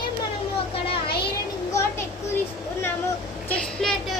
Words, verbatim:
మనము అక్కడ ఐరన్ ఇంకోటి ఎక్కువ తీసుకున్నాము చెస్ట్ ప్లేట్